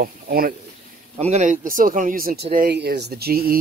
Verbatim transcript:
I want to, I'm going to, the silicone I'm using today is the G E